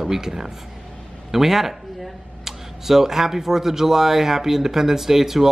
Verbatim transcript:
that we can have. And we had it. Yeah. So happy fourth of July, happy Independence Day to all.